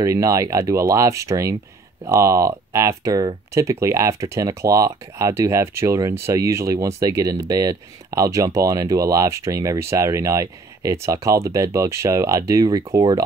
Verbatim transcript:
Saturday night, I do a live stream uh, after, typically after ten o'clock. I do have children, so usually once they get into bed, I'll jump on and do a live stream every Saturday night. It's uh, called The Bedbug Show. I do record